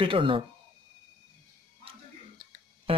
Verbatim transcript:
It or not?